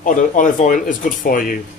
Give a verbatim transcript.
olive oil is good for you.